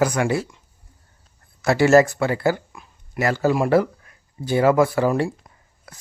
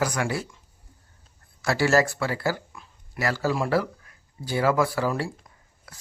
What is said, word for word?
acres అండి, thirty lakhs per acre, Nyalkal mandal, Zaheerabad surrounding,